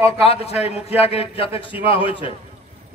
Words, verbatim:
औकात छै मुखिया के जतेक सीमा होइ छै